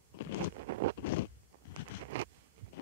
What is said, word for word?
(no speech)